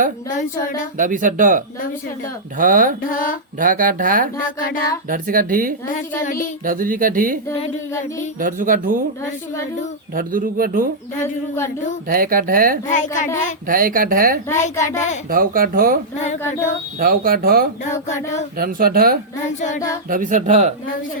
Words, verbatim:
ड बिसर ड ढ ढ का ढा ढरसी का ढी ढदुरी का ढी ढरसु का ढू ढरदुरु का ढू ढाई का ढे ढाई का ढे ढौ का ढो ढौ का ढो ढंसवा ढ ढ बिसर ढ